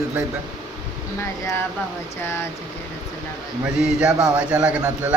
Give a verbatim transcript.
नाही तर माझ्या भावाच्या चेहऱ्याचं लावायचं म्हणजे ज्या भावाच्या लग्नातलं